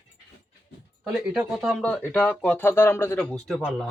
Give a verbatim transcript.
তাহলে এটা কথা আমরা এটা কথা দ্বারা আমরা যেটা বুঝতে পারলাম